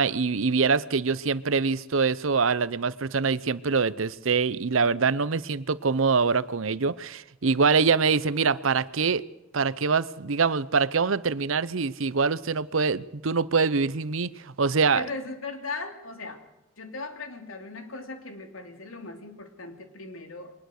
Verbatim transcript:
y, y vieras que yo siempre he visto eso a las demás personas y siempre lo detesté y la verdad no me siento cómodo ahora con ello. Igual ella me dice, mira, ¿para qué, para qué vas, digamos, para qué vamos a terminar si, si igual usted no puede, tú no puedes vivir sin mí? O Pero sea, eso es verdad, o sea, yo te voy a preguntar una cosa que me parece lo más importante primero.